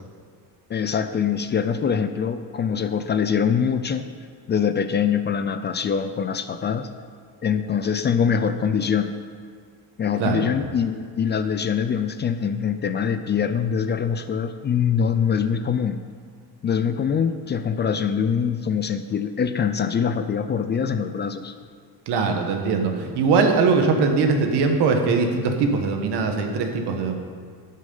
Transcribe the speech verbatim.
Exacto, y mis piernas, por ejemplo, como se fortalecieron mucho desde pequeño con la natación, con las patadas, entonces tengo mejor condición, mejor Claro. condición y, y las lesiones, digamos que en, en- en tema de pierna, un desgarre muscular, no, no es muy común. No es muy común que a comparación de un, como sentir el cansancio y la fatiga por días en los brazos. Claro, te entiendo. Igual algo que yo aprendí en este tiempo es que hay distintos tipos de dominadas, hay tres tipos de dominadas.